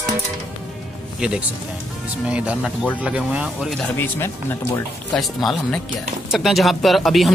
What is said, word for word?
ये देख सकते हैं इसमें इधर नट बोल्ट लगे हुए हैं और इधर भी इसमें नट बोल्ट का इस्तेमाल हमने किया है। सकते हैं जहाँ पर अभी हम